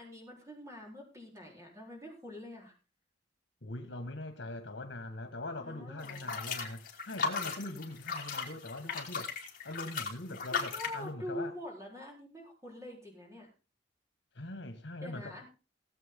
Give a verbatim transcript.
อันนี้มันเพิ่งมาเมื่อปีไหนอ่ะทำไมไม่คุ้นเลยอ่ะอุ้ยเราไม่แน่ใจแต่ว่านานแล้วแต่ว่าเราก็ดูภาพมานานแล้วนะใช่ตอนแรกเราก็ไม่รู้มีภาพมาด้วยแต่ว่าด้วยความที่แบบอารมณ์เหมือนแบบเราแบบอารมณ์เหมือนกับว่าดูหมดแล้วนะอันนี้ไม่คุ้นเลยจริงนะเนี่ยใช่ใช่แล้วเดี๋ยวนะเหมือนกับ